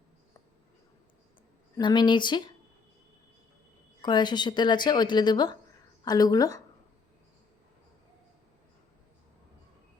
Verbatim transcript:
নামিয়ে নিয়েছি। কড়াই সরষের তেল আছে, ওই তেলে দেবো আলুগুলো।